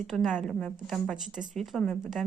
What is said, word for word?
тунелю ми будемо бачити світло, ми будемо